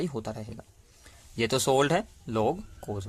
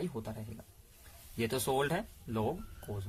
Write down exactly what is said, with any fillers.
होता रहेगा। ये तो सोल्ड है log cos